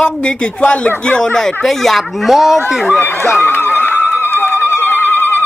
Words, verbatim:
Ogi kichwa legio na te yat mo ki ngat gang.